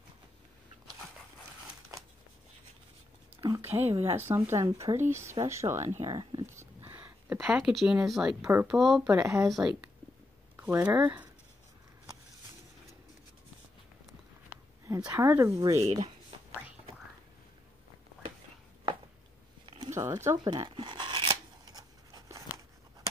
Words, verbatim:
Okay, we got something pretty special in here. It's, the packaging is like purple, but it has like glitter. And it's hard to read. So let's open it.